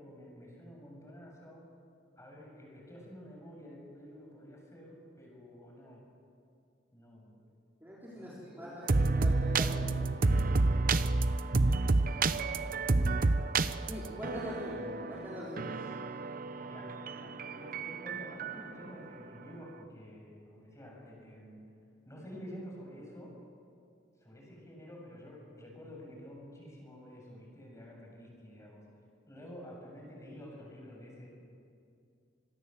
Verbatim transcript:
Me, me suena un montonazo. A ver, es que estoy haciendo memoria de qué película podría ser, pero no. No. Creo que si no estoy mal. Sí, ¿cuál es la tuya? ¿Cuál es la tuya? Porque, como decía, eh, no seguí leyendo sobre eso, sobre ese género, pero yo recuerdo que me quedó muchísimo eso, ¿viste? De Agatha Christie, digamos. Luego, actualmente leí otros libros de ese